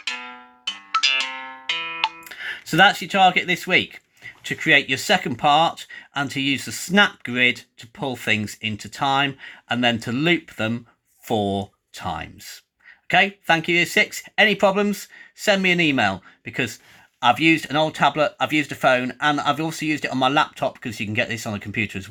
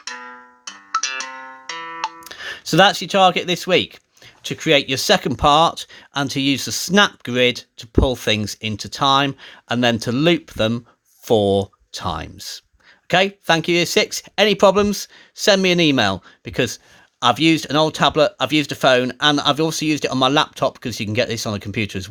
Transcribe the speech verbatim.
So that's your target this week, to create your second part and to use the snap grid to pull things into time and then to loop them four times. Okay, thank you, year six. Any problems, send me an email, because I've used an old tablet, I've used a phone, and I've also used it on my laptop, because you can get this on a computer as well.